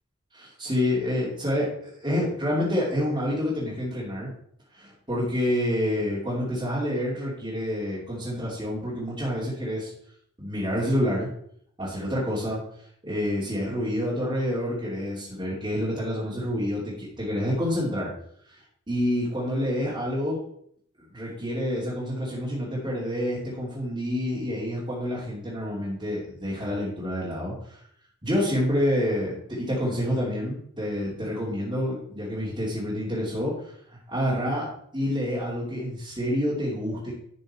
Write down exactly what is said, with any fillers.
Sí, eh, ¿sabes? Es, realmente es un hábito que tenés que entrenar, porque cuando empezás a leer requiere concentración, porque muchas veces querés mirar el celular, hacer otra cosa. Eh, si hay ruido a tu alrededor, querés ver qué es lo que está causando ese ruido, te, qui- te querés desconcentrar. Y cuando lees algo, requiere esa concentración, o si no te perdés, te confundís, y ahí es cuando la gente normalmente deja la lectura de lado. Yo siempre, te- y te aconsejo también, te, te recomiendo, ya que me dijiste que siempre te interesó, agarrá y lee algo que en serio te guste,